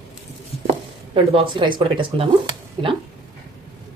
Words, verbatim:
రెండు box rice కూడా పెట్టేసుకుందాము ఇలా.